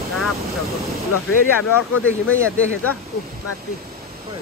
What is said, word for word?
कहाँ पुग्छ ल फेरि हामी अर्कोदेखिमै यहाँ देखेछ ऊ माथि